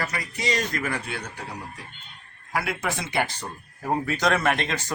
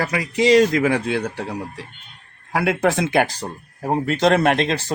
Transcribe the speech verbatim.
আপনাকে কেউ দেবে না দুই হাজার টাকার মধ্যে, হান্ড্রেড পার্সেন্ট ক্যাটসোল এবং ভিতরে ম্যাটিকেট